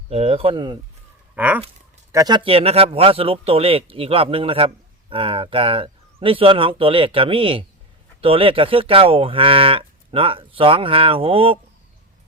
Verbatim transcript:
เออคนอ่ะก็ชัดเจนนะครับพอสรุปตัวเลขอีกรอบนึงนะครับอ่าก็ในส่วนของตัวเลขก็มีตัวเลขก็คือเก้าห้าเนาะสองห้าหก